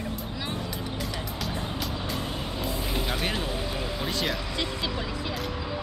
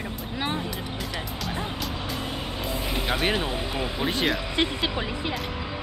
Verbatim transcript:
pero pues no, y después ya dispararon. ¿Ya vieron? ¿Como policía? Sí, sí, sí, policía.